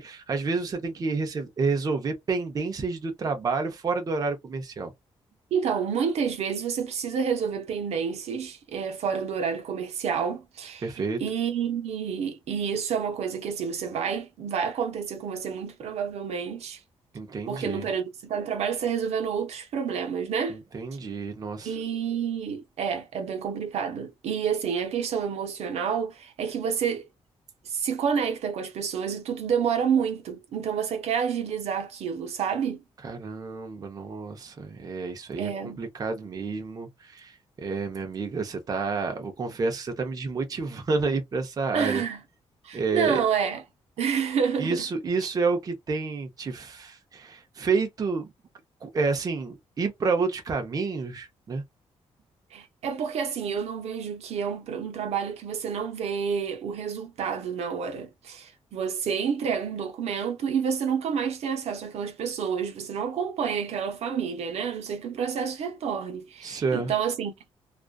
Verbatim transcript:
Às vezes você tem que rece- resolver pendências do trabalho fora do horário comercial. Então, muitas vezes você precisa resolver pendências, é, fora do horário comercial. Perfeito. E, e isso é uma coisa que assim, você vai, vai acontecer com você muito provavelmente, porque no Entendi. período que você está no trabalho, você está resolvendo outros problemas, né? Entendi. Nossa. E é, é bem complicado. E assim, a questão emocional é que você se conecta com as pessoas e tudo demora muito. Então você quer agilizar aquilo, sabe? Caramba, nossa. É, isso aí é É. complicado mesmo. É, minha amiga, você tá. Eu confesso que você tá me desmotivando aí para essa área. É, Não, é. isso, isso é o que tem te f- feito, é, assim, ir para outros caminhos, né? É porque assim, eu não vejo que é um, pro- um trabalho que você não vê o resultado na hora. Você entrega um documento e você nunca mais tem acesso àquelas pessoas, você não acompanha aquela família, né? A não ser que o processo retorne. Então, Certo. assim.